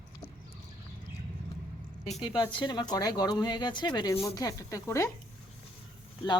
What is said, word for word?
দেখতেই পাচ্ছেন আমার কড়াই গরম হয়ে গেছে। এবার এর মধ্যে একটা একটা করে লাউ